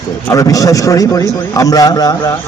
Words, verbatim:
আমরা বিশ্বাস করি আমরা